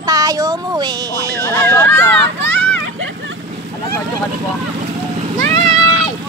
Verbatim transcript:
Tayo umuwi. Alas ocho. Alas ocho kami po.